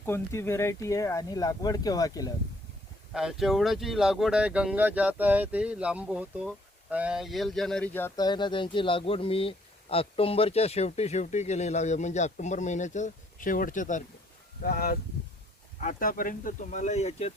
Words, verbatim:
कोणती व्हेरायटी आहे आणि लागवड केव्हा केलं? चवडाची लागवड आहे, गंगा जात आहे ते लांब होतो, येल जाणारी जात आहे ना, त्यांची लागवड मी ऑक्टोबरच्या शेवटी शेवटी केलेला आहे, म्हणजे ऑक्टोबर महिन्याच्या शेवटच्या तारखे. आतापर्यंत तुम्हाला याच्यात